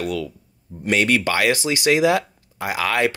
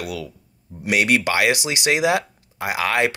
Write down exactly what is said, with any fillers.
will maybe biasly say that. I, I